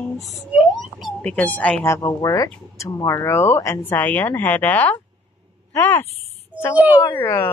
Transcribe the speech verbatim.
because I have a work tomorrow and Zion had a class tomorrow.